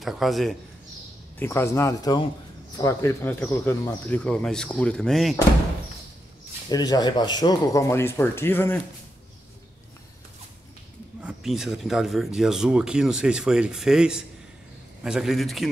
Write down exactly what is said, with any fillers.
Tá quase... tem quase nada, então vou falar com ele para nós estar colocando uma película mais escura também. Ele já rebaixou, colocou uma linha esportiva, né? A pinça tá pintada de azul aqui, não sei se foi ele que fez, mas acredito que não.